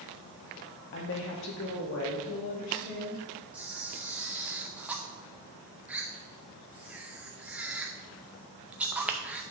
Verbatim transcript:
I may have to go away, you'll understand.